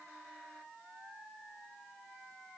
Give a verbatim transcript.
(no speech)